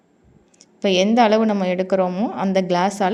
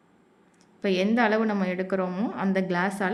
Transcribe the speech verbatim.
இப்போ எந்த அளவு நம்ம எடுக்கிறோமோ அந்த கிளாஸால்